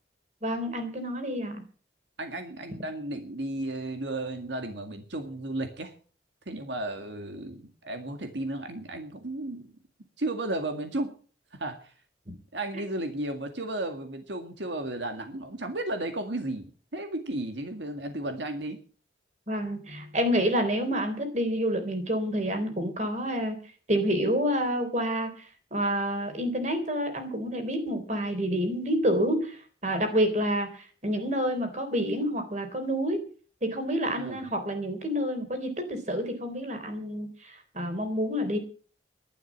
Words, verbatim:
Vâng, anh cứ nói đi ạ. anh anh anh đang định đi ờ, đưa gia đình vào miền Trung du lịch ấy. Thế nhưng mà ừ, em có thể tin không, anh anh cũng chưa bao giờ vào miền Trung. Anh đi du lịch nhiều mà chưa bao giờ vào miền Trung, chưa bao giờ Đà Nẵng, cũng chẳng biết là đấy có cái gì, thế mới kỳ chứ. Bây giờ em tư vấn cho anh đi. Vâng, em nghĩ là nếu mà anh thích đi du lịch miền Trung thì anh cũng có à, tìm hiểu à, qua à, internet á, anh cũng có thể biết một vài địa điểm lý tưởng, à, đặc biệt là những nơi mà có biển hoặc là có núi. Thì không biết là anh, Ừ. hoặc là những cái nơi mà có di tích lịch sử, thì không biết là anh à, mong muốn là đi.